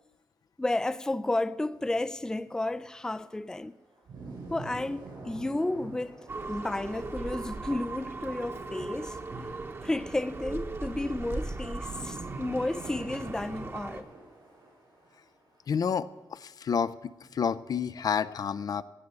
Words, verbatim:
where I forgot to press record half the time. Oh, and you with binoculars glued to your face, pretending to be more, sta- more serious than you are. You know, floppy, floppy had Amna